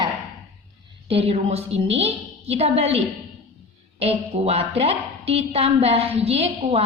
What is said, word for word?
Dari rumus ini kita balik. E kuadrat ditambah Y kuadrat